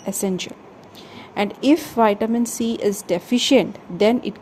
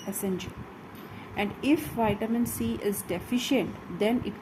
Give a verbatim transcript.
essential. And if vitamin C is deficient, then it